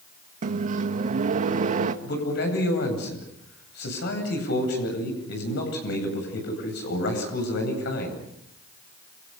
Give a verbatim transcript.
But whatever your answer, society fortunately is not made up of hypocrites or rascals of any kind.